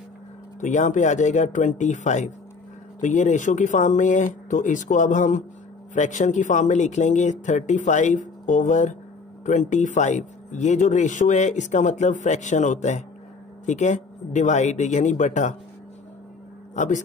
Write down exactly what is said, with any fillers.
तो यहाँ पे आ जाएगा ट्वेंटी फाइव। तो ये रेशो की फॉर्म में है, तो इसको अब हम फ्रैक्शन की फॉर्म में लिख लेंगे thirty five over twenty five. ये जो रेशो है इसका मतलब फ्रैक्शन होता है, ठीक है, डिवाइड यानी बटा। अब इस